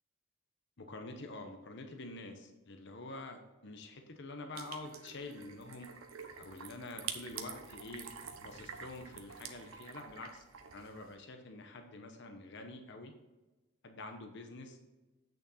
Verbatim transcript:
مقارنتي آه، مقارنتي بالناس، اللي هو مش حتّة اللي أنا بقى أقعد شايل منّهم أو اللي أنا طول الوقت إيه، باصص لهم في الحاجة اللي فيها، لأ بالعكس، أنا بابقى شايف إن حد مثلًا غني أوي، حد عنده business